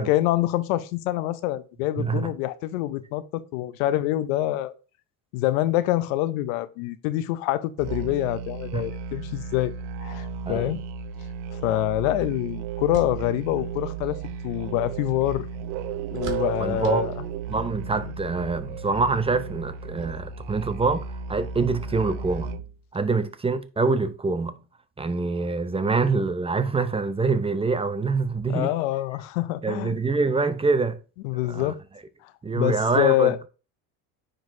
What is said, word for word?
كأنه عنده خمسة وعشرين سنة مثلا جايب الجون وبيحتفل وبيتنطط ومش عارف ايه. وده زمان ده كان خلاص بيبقى بيبتدي يشوف حياته التدريبية هتعمل هتمشي ازاي، فاهم؟ فلا الكرة غريبة والكرة اختلفت وبقى في فار وبقى والفار طبعا من ساعة آه، بصراحة أنا شايف إن آه، تقنية الفار أدت كتير للكورة، قدمت كتير أوي للكورة. يعني زمان اللعيب مثلا زي بيليه أو الناس دي اه كانت بتجيب اجوان كده، بالظبط. يبقى بس واقف